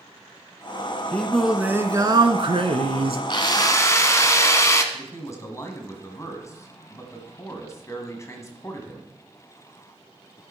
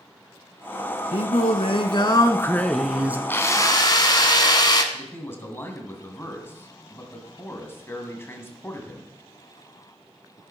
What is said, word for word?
People think I'm crazy. The king was delighted with the verse, but the chorus fairly transported him.